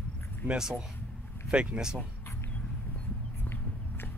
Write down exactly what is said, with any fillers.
Missile. Fake missile.